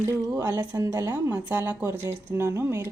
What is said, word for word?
ముందు అలసందల మసాలా కూర చేస్తున్నాను. మీరు